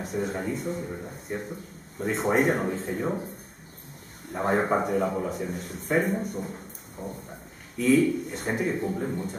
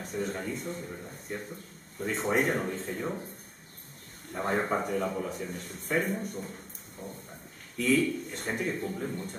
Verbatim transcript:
Mercedes Gallizo, de verdad, es cierto. Lo dijo ella, no lo dije yo. La mayor parte de la población es enfermos o, o, y es gente que cumple muchas